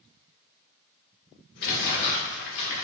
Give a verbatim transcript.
(no speech)